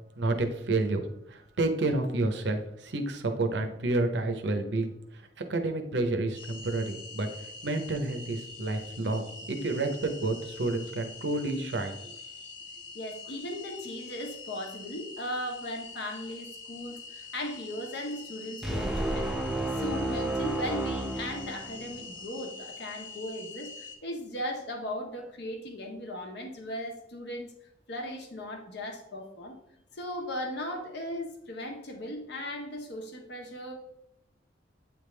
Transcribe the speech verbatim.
not a failure. Take care of yourself, seek support, and prioritize well being. Academic pressure is temporary, but mental health is lifelong. If you respect both, students can truly shine. Yes, even the change is possible uh, when families, schools, and peers and the students work together. So, mental well being and academic growth can coexist. It's just about uh, creating environments where students flourish, not just perform. So, burnout is preventable, and the social pressure